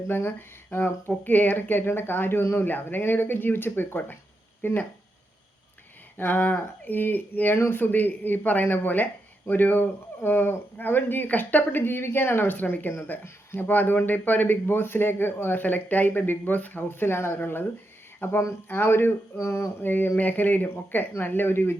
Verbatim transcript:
ഇതങ്ങ് പൊക്കി ഏറെ കയറ്റേണ്ട കാര്യമൊന്നുമില്ല. അവരെങ്ങനെയൊക്കെ ജീവിച്ച് പോയിക്കോട്ടെ. പിന്നെ ഈ രേണു സുധി ഈ പറയുന്ന പോലെ ഒരു അവർ ജീ കഷ്ടപ്പെട്ട് ജീവിക്കാനാണ് അവർ ശ്രമിക്കുന്നത്. അപ്പോൾ അതുകൊണ്ട് ഇപ്പോൾ അവർ ബിഗ് ബോസിലേക്ക് സെലക്റ്റായി. ഇപ്പോൾ ബിഗ് ബോസ് ഹൗസിലാണ് അവരുള്ളത്. അപ്പം ആ ഒരു മേഖലയിലും ഒക്കെ നല്ല ഒരു